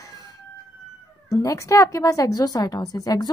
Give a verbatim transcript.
Next है आपके पास exocytosis. एक्सो